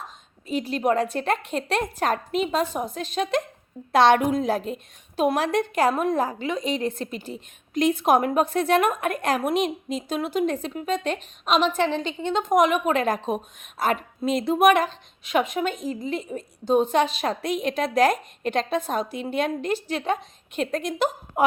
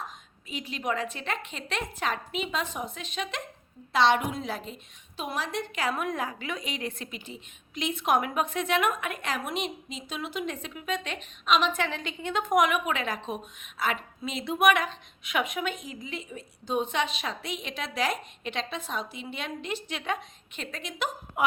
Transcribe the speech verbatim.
ইডলি বড়া, যেটা খেতে চাটনি বা সসের সাথে দারুণ লাগে। তোমাদের কেমন লাগলো এই রেসিপিটি প্লিজ কমেন্ট বক্সে জানাও। আর এমনই নিত্য নতুন রেসিপি পেতে আমার চ্যানেলটিকে কিন্তু ফলো করে রাখো। আর মেদু বড়া সবসময় ইডলি দোসার সাথেই এটা দেয়, এটা একটা সাউথ ইন্ডিয়ান ডিশ যেটা খেতে কিন্তু